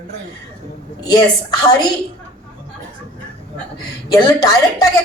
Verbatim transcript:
S ಹರಿ ಎಲ್ಲ direct ಆಗಿ